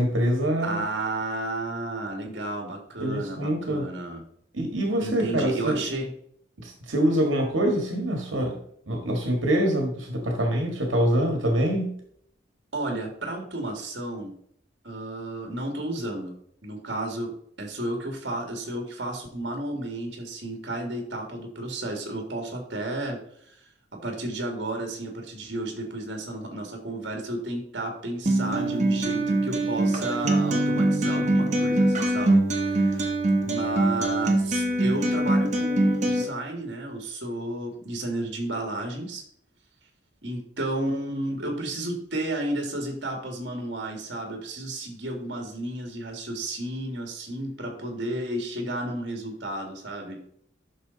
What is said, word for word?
empresa, Ah, legal, bacana, isso nunca. bacana. E, e você, cara, Entendi. Eu você, achei. você usa alguma coisa assim na sua, na na sua empresa, no seu departamento? Já está usando também? Olha, para automação, hã, não estou usando. No caso, é sou eu que eu fa sou eu que faço manualmente, assim, cada etapa do processo. Eu posso até, a partir de agora, assim, a partir de hoje, depois dessa no nossa conversa, eu tentar pensar de um jeito que eu possa automatizar alguma coisa, assim, sabe. Mas eu trabalho com design, né, eu sou designer de embalagens. Então, eu preciso ter ainda essas etapas manuais, sabe? Eu preciso seguir algumas linhas de raciocínio, assim, para poder chegar num resultado, sabe?